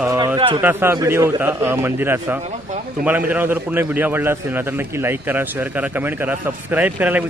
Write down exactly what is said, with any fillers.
छोटासा व्हिडिओ होता मंदिराचा। तुम्हाला मित्रांनो जर पूर्ण व्हिडिओ आवडला असेल ना तर नक्की लाईक करा, शेअर करा, कमेंट करा, सबस्क्राईब करायला